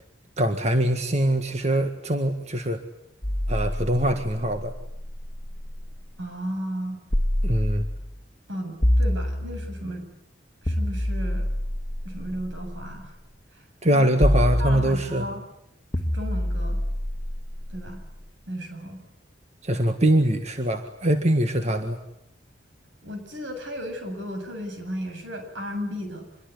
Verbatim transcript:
港台明星其实中就是呃普通话挺好的。啊，嗯，嗯，对吧？那是什么？是不是什么刘德华？对啊，刘德华他们唱很都是多中文歌，对吧？那时候叫什么冰雨是吧？哎，冰雨是他的吗？我记得他有一首歌我特别喜欢，也是 R and B 的，